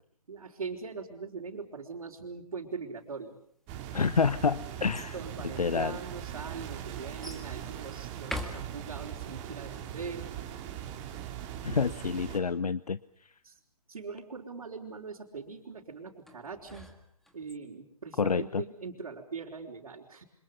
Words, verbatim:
La agencia de los hombres de negro parece más un puente migratorio. Todos Literal. valencianos, salen, los que vienen, ahí los, los que han jugado les tienen que ir a defender. Sí, literalmente. Si no recuerdo mal el malo de esa película, que era una cucaracha, eh, Correcto. precisamente entró a la tierra ilegal.